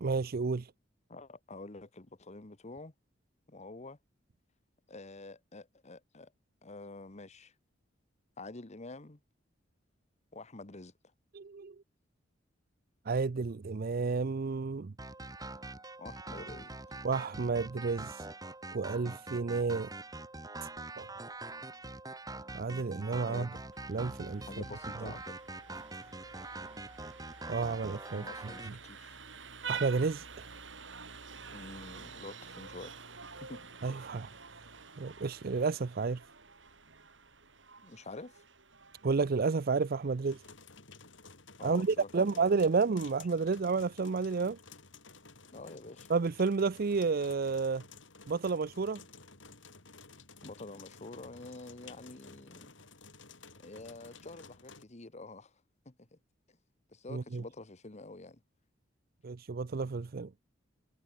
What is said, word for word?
ماشي، قول. اقول لك البطلين بتوعه. وهو آه آه آه آه آه ماشي. عادل امام واحمد رزق. عادل إمام واحمد رزق. وأحمد رزق وألفينات. عادل إمام عمل أفلام في حاجة الألفينات. بسيطة جدا. اه عمل أفلام كتير. أحمد رزق. مم، لو تخين شوية. أيوة. مش للأسف عارف. مش عارف. بقول لك للأسف عارف أحمد رزق. اه عمل إيه قلت لك أفلام مع عادل. عادل إمام؟ أحمد رزق عمل أفلام مع عادل إمام. اه يا باشا. طب الفيلم ده فيه آه، بطلة مشهورة. بطلة مشهورة يعني. هي اتشهرت بحاجات كتير اه بس هو مكانتش ماشي. بطلة في الفيلم قوي يعني. مكانتش بطلة في الفيلم.